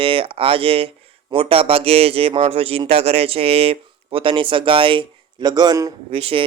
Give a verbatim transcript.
આજે મોટા ભાગે જે માણસો ચિંતા કરે છે એ પોતાની સગાઈ લગ્ન વિશે